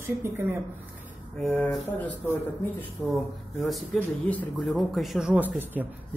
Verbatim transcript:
Подшипниками. Также стоит отметить, что у велосипеда есть регулировка еще жесткости.